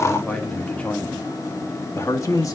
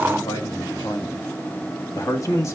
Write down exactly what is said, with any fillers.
The herdsman's